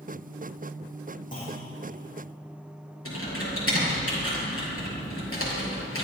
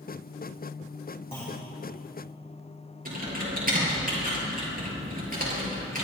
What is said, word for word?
(no speech)